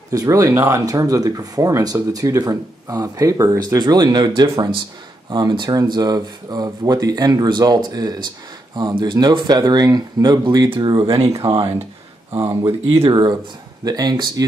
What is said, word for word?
there's really not, in terms of the performance of the two different uh, papers, there's really no difference um, in terms of, of what the end result is. Um, there's no feathering, no bleed through of any kind um, with either of the inks,